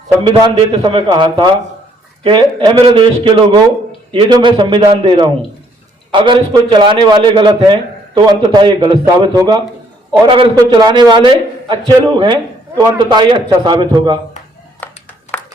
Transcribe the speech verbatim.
संविधान देते समय कहा था कि ए मेरे देश के लोगों, ये जो मैं संविधान दे रहा हूँ, अगर इसको चलाने वाले गलत हैं तो अंततः ये गलत साबित होगा, और अगर इसको चलाने वाले अच्छे लोग हैं तो अंततः ये अच्छा साबित होगा।